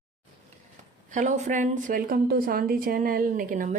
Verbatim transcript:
Hello friends, welcome to Shanti channel. இன்றைக்கி நம்ம